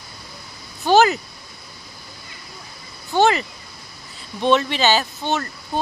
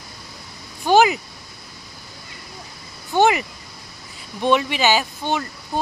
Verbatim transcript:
फूल फूल बोल भी रहा है फूल फूल।